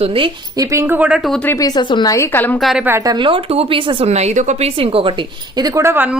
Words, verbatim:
వస్తుంది. ఈ పింక్ కూడా టూ త్రీ పీసెస్ ఉన్నాయి. కలంకారీ ప్యాటర్న్ లో టూ పీసెస్ ఉన్నాయి. ఇది ఒక పీస్, ఇంకొకటి. ఇది కూడా వన్